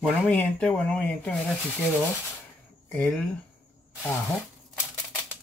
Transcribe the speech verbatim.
Bueno, mi gente, bueno, mi gente, mira, así quedó el ajo.